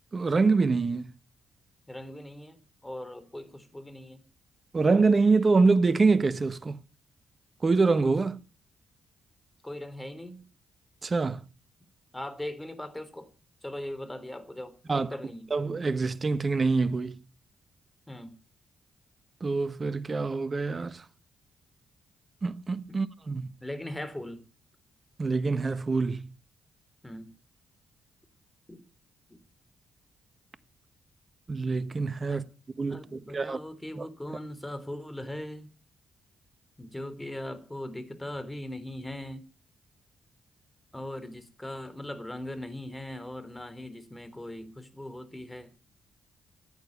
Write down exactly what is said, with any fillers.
रंग भी नहीं है। रंग भी नहीं है और कोई खुशबू भी नहीं है। और रंग नहीं है तो हम लोग देखेंगे कैसे उसको? कोई तो रंग होगा। कोई रंग है ही नहीं। अच्छा। आप देख भी नहीं पाते उसको। चलो ये भी बता दिया आपको, जब हाँ दिखता भी नहीं है। मतलब एग्जिस्टिंग थिंग नहीं है कोई। हम्म। तो फिर क्या होगा यार? हम्म, हम्म, हम्म। लेकिन है फूल। लेकिन है फूल। हम्म। लेकिन है फूल अब तो क्या बताओ कि वो होगा? कौन सा फूल है जो कि आपको दिखता भी नहीं है, और जिसका मतलब रंग नहीं है, और ना ही जिसमें कोई खुशबू होती है।